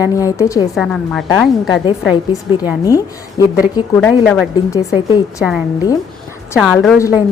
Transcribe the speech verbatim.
బిర్యానీ అయితే చేశానన్నమాట. ఇంకా అదే ఫ్రై పీస్ బిర్యానీ ఇద్దరికి కూడా ఇలా వడ్డించేసి అయితే ఇచ్చానండి. చాలా రోజులైంది